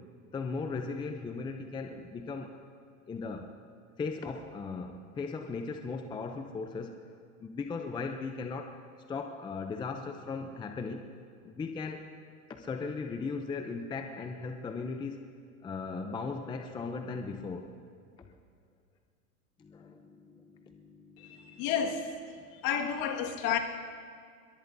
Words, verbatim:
the more resilient humanity can become in the face of uh, face of nature's most powerful forces. Because while we cannot stop uh, disasters from happening, we can certainly reduce their impact and help communities uh, bounce back stronger than before. Yes, I do understand.